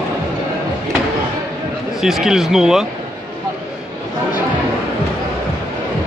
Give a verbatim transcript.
Соскользнула.